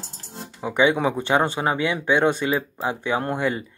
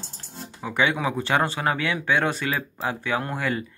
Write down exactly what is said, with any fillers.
Ok, como escucharon suena bien, pero si le activamos el,